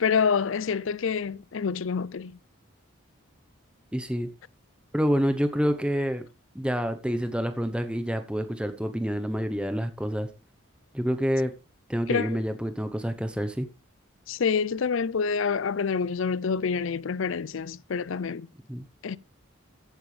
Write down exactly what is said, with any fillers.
pero es cierto que es mucho mejor que Y sí, pero bueno, yo creo que ya te hice todas las preguntas y ya pude escuchar tu opinión en la mayoría de las cosas. Yo creo que tengo que irme creo, ya porque tengo cosas que hacer, ¿sí? sí, yo también pude a- aprender mucho sobre tus opiniones y preferencias, pero también Ujú.